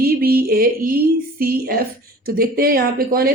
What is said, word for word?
E B ए ई C F. तो देखते हैं यहाँ पे कौन है,